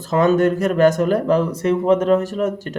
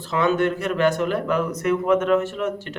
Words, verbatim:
সমান দৈর্ঘ্যের ব্যাস হলে বা সেই উপপাদ্যটা হয়েছিল যেটা